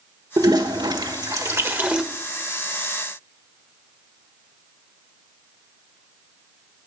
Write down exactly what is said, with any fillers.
(no speech)